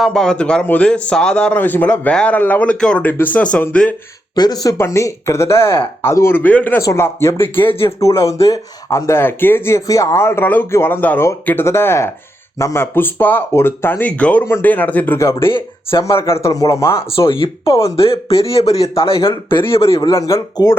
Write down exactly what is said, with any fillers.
பாகத்துக்கு வரும்போது சாதாரண விஷயம் இல்லை, வேற லெவலுக்கு அவருடைய பிஸ்னஸை வந்து பெருசு பண்ணி கிட்டத்தட்ட அது ஒரு வேர்ல்டுனே சொல்லலாம். எப்படி கேஜிஎஃப் டூவில் வந்து அந்த கேஜிஎஃப் ஆள்ற அளவுக்கு வளர்ந்தாரோ, கிட்டத்தட்ட நம்ம புஷ்பா ஒரு தனி கவர்மெண்ட்டே நடத்திட்டு இருக்கு அப்படி செம்மர கடத்தல் மூலமாக. ஸோ இப்போ வந்து பெரிய பெரிய தலைகள், பெரிய பெரிய வில்லன்கள் கூட